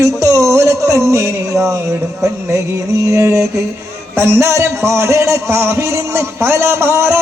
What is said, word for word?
കണ്ണിനിയാടും കണ്ണകി നീ അഴക് തന്നാരം പാടണ കാവിലിന്ന് കലമാറ